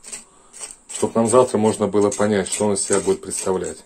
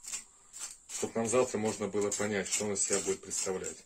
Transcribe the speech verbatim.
чтобы нам завтра можно было понять, что он из себя будет представлять.